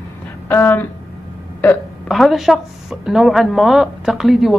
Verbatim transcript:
هذا الشخص نوعا ما تقليدي